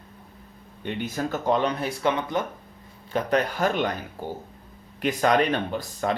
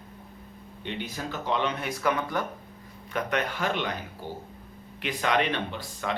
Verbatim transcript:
addition का column है, इसका मतलब कहता है हर लाइन को के सारे नंबर्स सारे